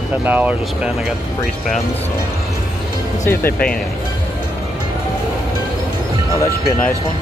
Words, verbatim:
ten dollars a spin. I got the free spins, so let's see if they pay anything. Oh, that should be a nice one.